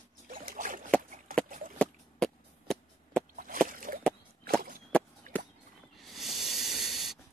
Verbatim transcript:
(no speech)